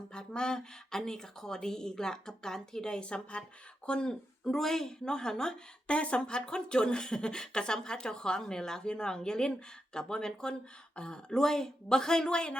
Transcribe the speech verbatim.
สัมผัสมาอันนี้ก็ข้อดีอีกละกับการที่ได้สัมผัสคนรวยเนาะค่ะเนาะแต่สัมผัสคนจน กับสัมผัสเจ้าของเนี่ยล่ะพี่น้องอย่าลิ้นกับบ่แม่นคนเอ่อรวยบ่เคยรวยนะ